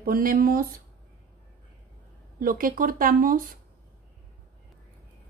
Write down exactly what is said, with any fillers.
Ponemos lo que cortamos